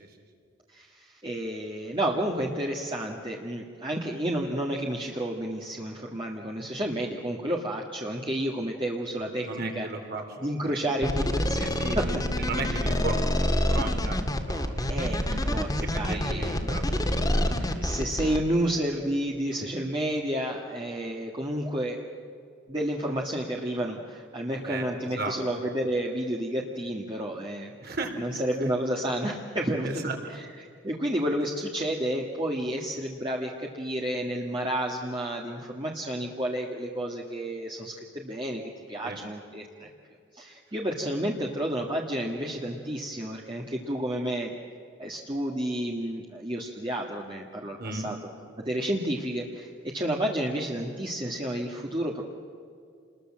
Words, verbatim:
Ehm, no, comunque è interessante. Mhmm, anche io non non è che mi ci trovo benissimo a informarmi con i social media, comunque lo faccio. Anche io come te uso la Non è che tecnica lo faccio di incrociare informazioni. sì, sì, sì, non è che mi informo puntuale anche, però Eh, per forza dai. aiuta. Se sei un user di di social media, ehm, comunque delle informazioni ti arrivano, almeno che non Eh, ti metti solo a esatto. vedere video di gattini, però, ehm, non sarebbe una cosa sana per me. Esatto. E quindi quello che succede è poi essere bravi a capire nel marasma di informazioni qual è le cose che son scritte bene, che ti Sì. piacciono, e che non più. Io personalmente ho trovato una pagina che mi piace tantissimo, perché anche tu come me, ehm, studi mhmm, io ho studiato, vabbè, parlo al Mh. passato, materie scientifiche, e c'è una pagina che mi piace tantissimo, si chiama Il futuro pro